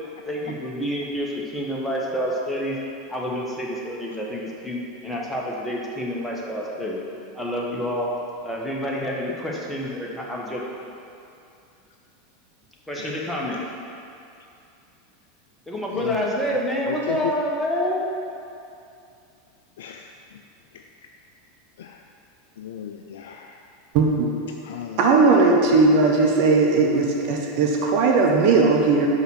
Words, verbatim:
Thank you for being here for Kingdom Lifestyle Studies. I was going to say this earlier because I think it's cute, and our topic today is Kingdom Lifestyle Studies. I love you all. Uh, if anybody have any questions or I'm joking. Questions or comments? Look at my brother Isaiah, man. What's going on, man? I wanted to uh, just say it was it's, it's quite a meal here.